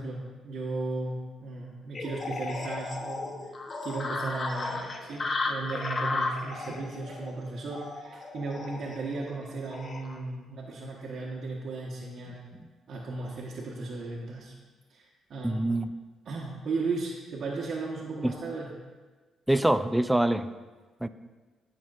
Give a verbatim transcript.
ejemplo, yo mm, me quiero especializar o quiero empezar a, sí, a vender un poco mis, mis servicios como profesor y me, me encantaría conocer a un- una persona que realmente me pueda enseñar a cómo hacer este proceso de ventas. Ah, Mm. oye Luis, ¿te parece si hablamos un poco más tarde? Listo, listo, dale.